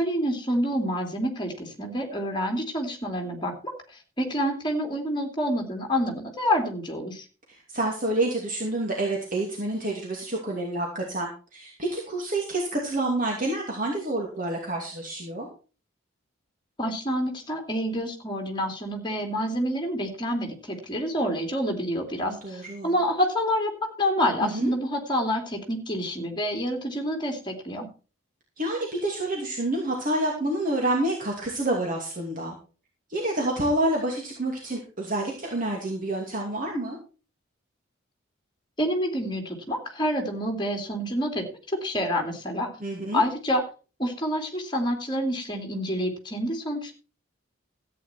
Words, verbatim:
Öğretmenin sunduğu malzeme kalitesine ve öğrenci çalışmalarına bakmak, beklentilerine uygun olup olmadığını anlamana da yardımcı olur. Sen söyleyince düşündüm de evet, eğitmenin tecrübesi çok önemli hakikaten. Peki kursa ilk kez katılanlar genelde hangi zorluklarla karşılaşıyor? Başlangıçta el-göz koordinasyonu ve malzemelerin beklenmedik tepkileri zorlayıcı olabiliyor biraz. Doğru. Ama hatalar yapmak normal. Hı Aslında hı. bu hatalar teknik gelişimi ve yaratıcılığı destekliyor. Yani bir de şöyle düşündüm, hata yapmanın öğrenmeye katkısı da var aslında. Yine de hatalarla başa çıkmak için özellikle önerdiğin bir yöntem var mı? Deneme günlüğü tutmak, her adımı ve sonucu not etmek çok işe yarar mesela. Hı hı. Ayrıca ustalaşmış sanatçıların işlerini inceleyip kendi sonuç